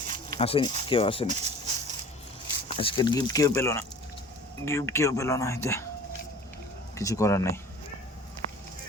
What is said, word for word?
আসেনি, কেউ আসেনি আজকের গিফট, কেউ পেলো না, গিফট কেউ পেলো না। এতে কিছু করার নেই।